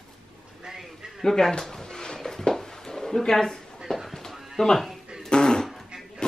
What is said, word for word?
Lucas. Lucas. Toma.